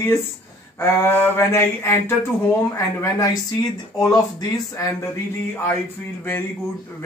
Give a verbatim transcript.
This uh, when I enter to home and when I see all of this, and really I feel very good.